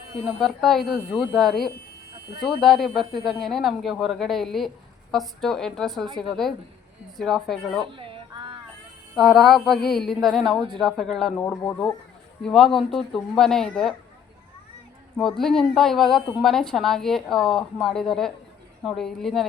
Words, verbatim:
ಇನ್ನು ಬರ್ತಾ ಇದು ಝೂ ದಾರಿ. ಝೂ ದಾರಿ ಬರ್ತಿದ್ದಂಗೆ ನಮಗೆ ಹೊರಗಡೆ ಇಲ್ಲಿ ಫಸ್ಟು ಎಂಟ್ರೆನ್ಸಲ್ಲಿ ಸಿಗೋದೆ ಜಿರಾಫೆಗಳು. ಆರಾಮಾಗಿ ಇಲ್ಲಿಂದನೇ ನಾವು ಜಿರಾಫೆಗಳನ್ನ ನೋಡ್ಬೋದು. ಇವಾಗಂತೂ ತುಂಬಾ ಇದೆ, ಮೊದಲಿಗಿಂತ ಇವಾಗ ತುಂಬಾ ಚೆನ್ನಾಗಿ ಮಾಡಿದ್ದಾರೆ ನೋಡಿ. ಇಲ್ಲಿಂದ